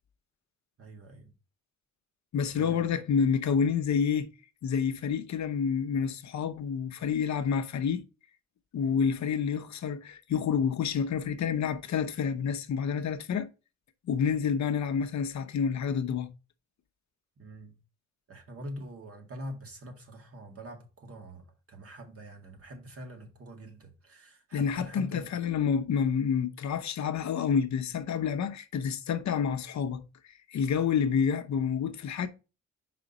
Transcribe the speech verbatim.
ايوه ايوه. بس اللي هو آه، برضك م- مكونين زي ايه، زي فريق كده م- من الصحاب، وفريق يلعب مع فريق، والفريق اللي يخسر يخرج ويخش مكانه فريق تاني. بنلعب بثلاث فرق، بنقسم بعضنا ثلاث فرق، وبننزل بقى نلعب مثلا ساعتين ولا حاجة ضد بعض. مم. احنا برضو انا بلعب، بس انا بصراحة بلعب الكرة كمحبة، يعني انا بحب فعلا الكرة جدا. لأن حتى حتى لحد أنت فعلا لما ما ما بتلعبش تلعبها أو أو مش بتستمتع بلعبها، أنت بتستمتع مع أصحابك. الجو اللي بي- بيبقى موجود في الحجز